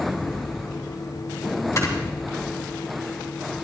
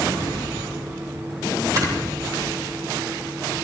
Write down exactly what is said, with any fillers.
(no speech)